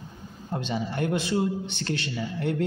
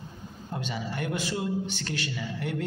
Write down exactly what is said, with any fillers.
अब जाना आएपछि सिक्रेसन आएबे